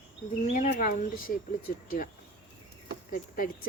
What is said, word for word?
ഇതിങ്ങനെ റൗണ്ട് ഷേപ്പിൽ ചുറ്റുക. തടിച്ച